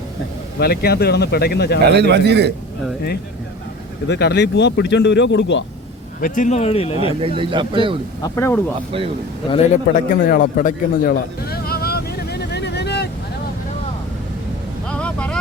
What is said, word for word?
വലക്കകത്ത് കിടന്ന് പിടയ്ക്കുന്ന ചാള. ഇത് കടലിൽ പോവാ, പിടിച്ചോണ്ട് വരുവോ, കൊടുക്കുവാ? വെച്ചിരുന്ന വഴിയില്ല അല്ലേ? അപ്പഴേ കൊടുക്കുക. വലയിലെ പിടയ്ക്കുന്ന ചാള, പിടയ്ക്കുന്ന ചാള.